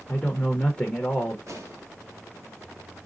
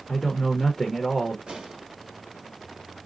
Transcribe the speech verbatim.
I don't know nothing at all.